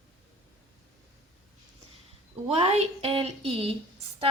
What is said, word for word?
Y L E stands